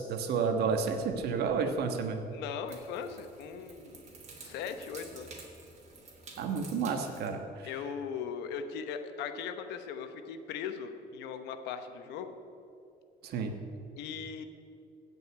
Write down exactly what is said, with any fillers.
Da sua adolescência que você jogava ou infância mesmo? Não, infância, com sete, oito anos. Ah, muito massa, cara. Eu, eu, o que aconteceu? Eu fiquei preso em alguma parte do jogo. Sim. E